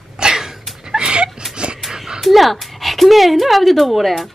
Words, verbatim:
لا حكميه هنا وعاودي دوريها.